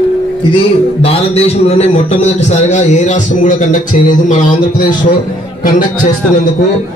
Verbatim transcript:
ఇది భారతదేశంలోనే మొట్టమొదటిసారిగా ఏ రాష్ట్రం కూడా కండక్ట్ చేయలేదు. మన ఆంధ్రప్రదేశ్ లో కండక్ట్ చేస్తున్నందుకు